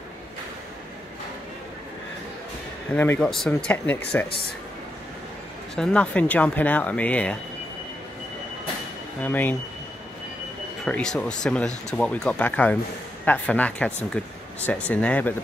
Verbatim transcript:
And then we got some Technic sets. So nothing jumping out at me here. I mean, pretty sort of similar to what we got back home. That Fnac had some good sets in there, but the